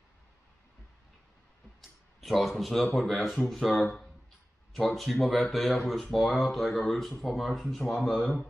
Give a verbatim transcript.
Så hvis man sidder på et værtshus, så tolv timer hver dag og ryger smøger og drikker øl, så får man ikke sådan så meget mad, jo.